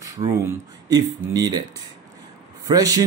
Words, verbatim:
room if needed. Freshen